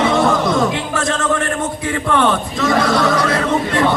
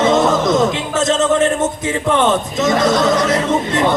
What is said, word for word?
কিংবা জনগণের মুক্তির পথ।